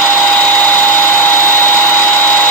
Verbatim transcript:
(no speech)